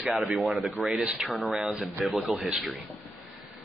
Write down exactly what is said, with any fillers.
It's got to be one of the greatest turnarounds in biblical history.